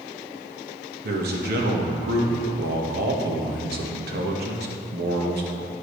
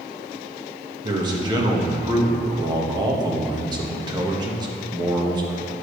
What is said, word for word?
There is a general improvement along all the lines of intelligence, morals,